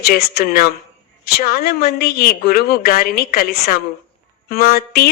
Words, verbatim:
చేస్తున్నాం. చాలా మంది ఈ గురువు గారిని కలిసాము. మా